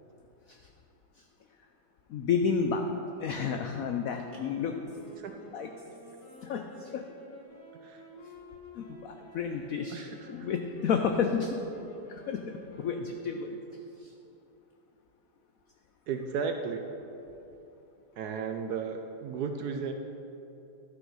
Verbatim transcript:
Bibimbap. That looks like such a vibrant dish with all vegetables. Exactly. And uh, go choose it.